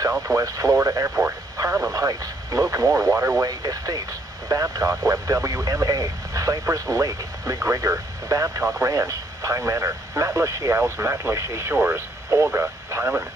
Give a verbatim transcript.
Southwest Florida Airport, Harlem Heights, Loakmore Waterway Estates, Babcock Webb W M A, Cypress Lake, McGregor, Babcock Ranch, Pine Manor, Matlacha Isles, Matlacha Shores, Olga, Pineland,